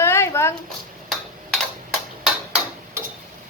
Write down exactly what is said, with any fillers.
เอ้ยเบิ่ง